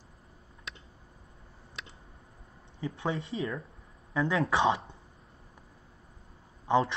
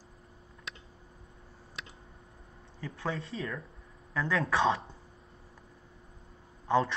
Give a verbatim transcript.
He play here and then cut. I'll